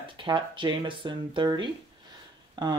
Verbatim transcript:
Cat Jameson thirty.